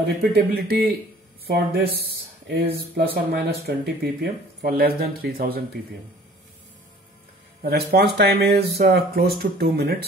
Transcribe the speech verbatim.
Repeatability for this is plus or minus twenty P P M for less than three thousand P P M. The response time is uh, close to two minutes.